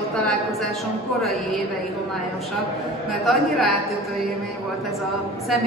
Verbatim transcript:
A találkozásom korai évei homályosak, mert annyira átütő élmény volt ez a személy